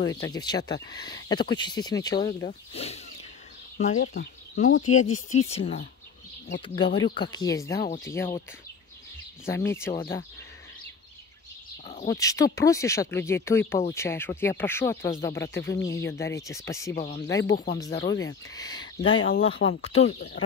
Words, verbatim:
Это, девчата, я такой чувствительный человек, да? Наверное. Ну вот я действительно, вот говорю как есть, да, вот я вот заметила, да. Вот что просишь от людей, то и получаешь. Вот я прошу от вас доброты, вы мне ее дарите. Спасибо вам. Дай Бог вам здоровья. Дай Аллах вам, кто...